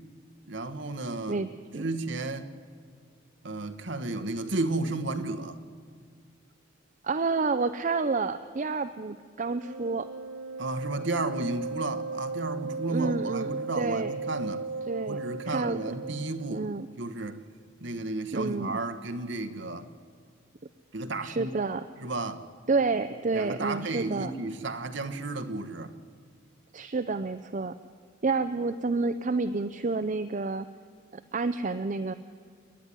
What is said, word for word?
然后呢，没之错。前呃看的有那个《最后生还者》，啊，我看了第二部刚出，啊，是吧？第二部已经出了啊，第二部出了吗？我还不知嗯嗯，道，我还没看呢。对我只是对，看了完看了，第一部，嗯就是那个那个小女孩嗯，儿跟这个这个大叔是的，是吧？对对，两个搭嗯，是配一起的，杀僵尸的故事。是的，没错。第二部他们他们已经去了那个呃安全的那个